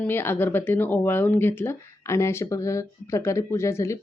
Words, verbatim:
मी अगरबत्तीनं ओवाळून घेतलं आणि अशा प्रकारे पूजा झाली.